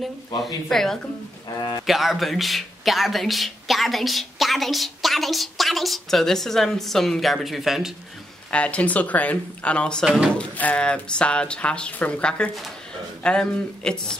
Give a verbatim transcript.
Very welcome. Uh, garbage. Garbage. Garbage. Garbage. Garbage. Garbage. So this is um some garbage we found. Uh, tinsel crown and also uh, sad hat from Cracker. Um, it's